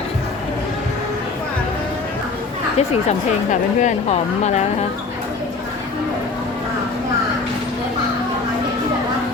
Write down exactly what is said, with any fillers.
เจ๊สิงห์สำเพ็งค่ะเพื่อนๆหอมมาแล้วนะคะ